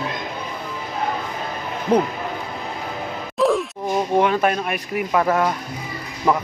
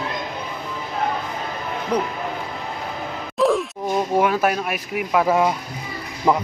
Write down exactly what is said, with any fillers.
Move. So, kuha na tayo ng ice cream para